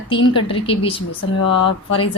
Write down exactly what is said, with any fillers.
तीन कंट्री के बीच में, फॉर एग्जाम्पल